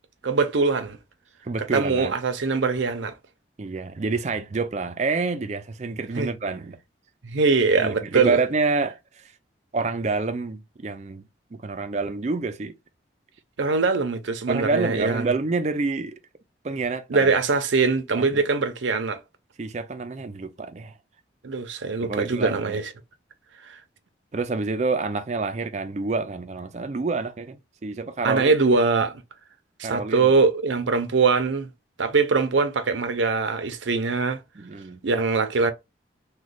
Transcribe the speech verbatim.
Kebetulan ketemu Kebetulan. assassin yang berkhianat. Iya, jadi side job lah. Eh, jadi Assassin's Creed beneran. Iya, Iya, betul. ibaratnya orang dalam yang bukan orang dalam juga sih. Orang dalam itu Orang sebenarnya dalam ya, orang yang dalamnya dari pengkhianatan. dari assassin, tapi dia kan berkhianat. Si siapa namanya lupa deh. Aduh, saya lupa Pokoknya juga itulah. namanya siapa. Terus habis itu anaknya lahir kan, dua kan kalau nggak salah, dua anaknya kan. Si siapa Caroline? Anaknya dua, Caroline. Satu yang perempuan, tapi perempuan pakai marga istrinya, Hmm. yang laki-laki